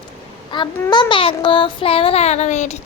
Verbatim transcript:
അമ്മ മാംഗോ ഫ്ലേവറാണ് മേടിച്ചത്.